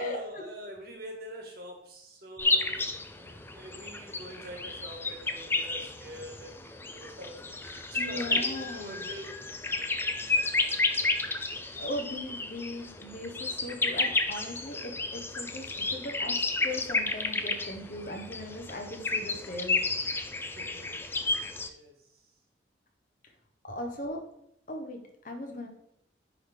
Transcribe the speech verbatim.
Uh, everywhere there are shops, so maybe go inside the shop and maybe there are stairs and people go up. Starting to wonder. Oh, these, these, these is so true. And honestly, it, it's something stupid, but I still sometimes get confused until unless I can see the stairs. Yes. Also, oh wait, I was gonna